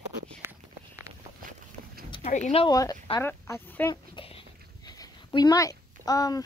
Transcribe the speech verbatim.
Alright, you know what? I don't. I think we might um